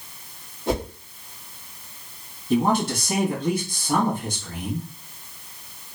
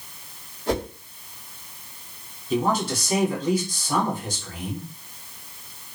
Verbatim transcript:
He wanted to save at least some of his grain.